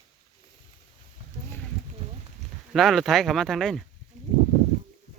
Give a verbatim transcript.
แล้วรถไถเข้ามาทางใดน่ะ